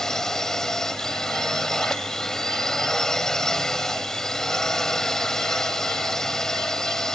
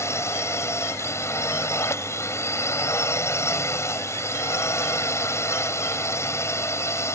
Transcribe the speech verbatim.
(no speech)